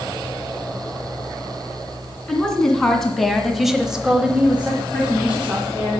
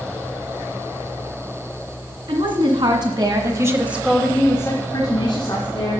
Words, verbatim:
And wasn't it hard to bear that you should have scolded me with such pertinacious austerity?